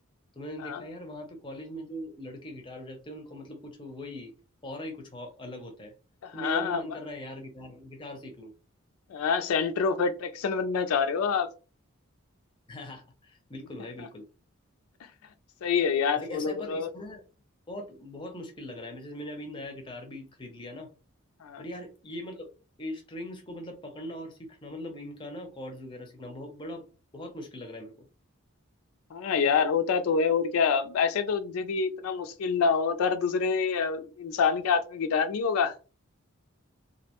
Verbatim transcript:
तो मैंने देखा हाँ। यार वहाँ पे कॉलेज में जो लड़के गिटार बजाते हैं उनको मतलब कुछ वही ऑरा ही कुछ और अलग होता है। तो मेरा भी हाँ मन कर म- रहा है यार गिटार गिटार सीख लूं। हाँ, सेंटर ऑफ अट्रैक्शन बनना चाह रहे हो आप? बिल्कुल भाई बिल्कुल। सही है यार, भाई ऐसा फॉलो है पर करो। इसमें बहुत बहुत मुश्किल लग रहा है। जैसे मैंने अभी नया गिटार भी खरीद लिया ना, पर हाँ। यार ये मतलब ये स्ट्रिंग्स को मतलब पकड़ना और सीखना, मतलब इनका ना कॉर्ड्स वगैरह सीखना बहुत बड़ा बहुत मुश्किल लग रहा है मेरे को। हाँ यार, होता तो है और क्या। ऐसे तो यदि इतना मुश्किल ना हो तो हर दूसरे अ, इंसान के हाथ में गिटार नहीं होगा।